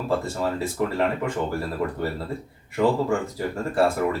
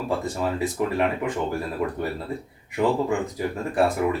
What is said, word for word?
പത്ത് ശതമാനം ഡിസ്കൗണ്ടിലാണ് ഇപ്പോൾ ഷോപ്പിൽ നിന്ന് കൊടുത്തു വരുന്നത്. ഷോപ്പ് പ്രവർത്തിച്ചു വരുന്നത് കാസർഗോഡ്